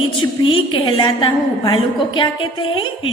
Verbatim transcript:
रीछ भी कहलाता हूँ। भालू को क्या कहते हैं?